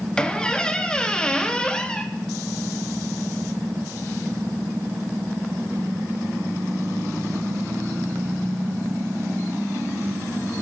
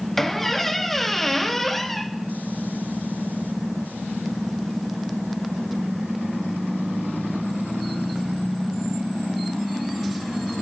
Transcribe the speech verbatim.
(no speech)